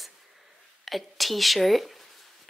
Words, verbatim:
a t-shirt